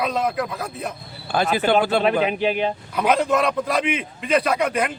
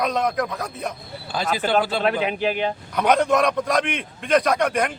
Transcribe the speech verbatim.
लगाकर भगा दिया। आज किसका पुतला भी दहन किया गया? हमारे द्वारा पुतला भी विजय शाह का दहन